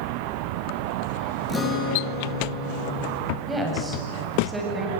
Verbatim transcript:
Yes. Is that correct?